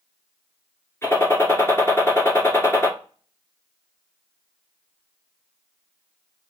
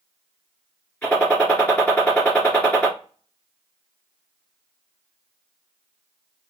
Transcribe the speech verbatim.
(no speech)